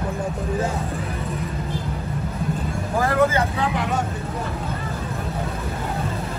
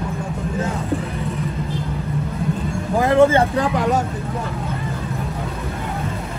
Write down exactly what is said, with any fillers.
Mau yang lo lihat kenapa lo?